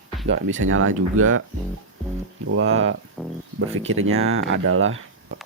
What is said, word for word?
nggak bisa nyala juga. Gua berpikirnya adalah